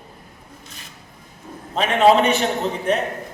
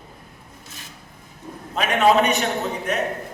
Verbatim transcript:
ಮೊನ್ನೆ ನಾಮಿನೇಷನ್ಗೆ ಹೋಗಿದ್ದೆ.